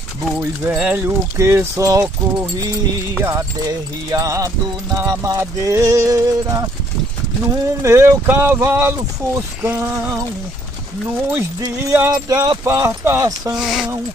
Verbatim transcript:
Boi velho que só corria derriado na madeira, no meu cavalo fuscão, nos dias de apartação.